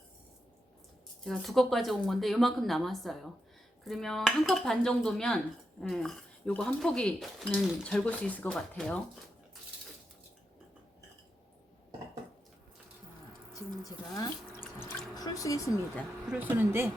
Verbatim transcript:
제가 두 컵 가져온 건데 요만큼 남았어요. 그러면 한 컵 반 정도면 예, 요거 한 포기는 절굴 수 있을 것 같아요. 지금 제가 풀을 쓰겠습니다. 풀을 쓰는데